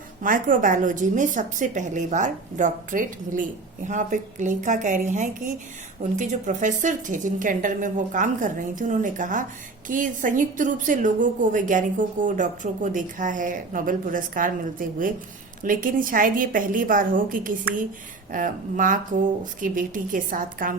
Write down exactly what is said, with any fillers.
Microbiology में सबसे पहली बार डॉक्टरेट मिली। यहाँ पे लेखिका कह रही हैं कि उनके जो प्रोफेसर थे जिनके अंडर में वो काम कर रही थी, उन्होंने कहा कि संयुक्त रूप से लोगों को, वैज्ञानिकों को, डॉक्टरों को देखा है नोबेल पुरस्कार मिलते हुए, लेकिन शायद ये पहली बार हो कि किसी माँ को उसकी बेटी के साथ काम